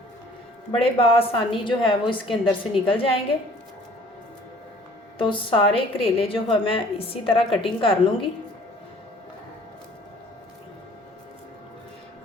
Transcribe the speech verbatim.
बड़े बआसानी जो है वो इसके अंदर से निकल जाएंगे। तो सारे करेले जो है मैं इसी तरह कटिंग कर लूँगी।